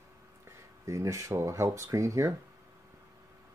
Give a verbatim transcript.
the initial help screen here.